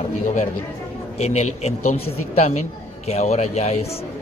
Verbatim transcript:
Partido Verde en el entonces dictamen, que ahora ya es